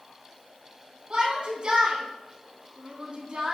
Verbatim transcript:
Why won't you die? Why won't you die?